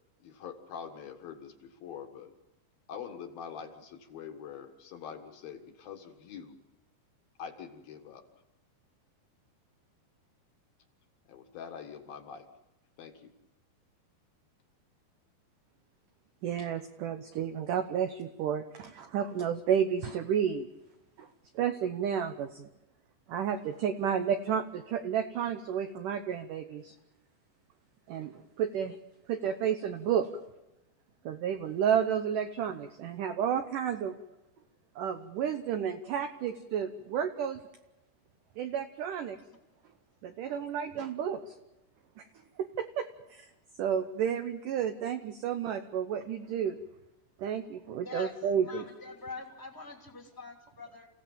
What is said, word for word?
you've heard, probably may have heard this before, but I want to live my life in such a way where somebody will say, because of you, I didn't give up. And with that, I yield my mic. Thank you. Yes, Brother Stephen, God bless you for helping those babies to read, especially now, because I have to take my electron the electronics away from my grandbabies and put their, put their face in a book, because they will love those electronics and have all kinds of, of wisdom and tactics to work those electronics, but they don't like them books. So very good. Thank you so much for what you do. Thank you for yes, those babies. Deborah, I wanted to respond to Brother